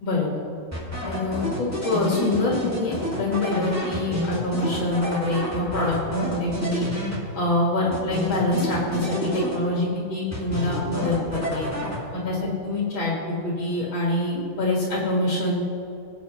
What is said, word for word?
बरोबर. अ, खूप अ, सुंदर तुम्ही आपल्याकडे ऑटोमेशन वगैरे किंवा प्रॉडक्टमध्ये तुम्ही अ, वर्क लाईफ बॅलन्स राखण्यासाठी टेक्नॉलॉजी किती तुम्हाला मदत करते. मग त्यासाठी तुम्ही चॅट जीपीटी आणि बरेच ऑटोमेशन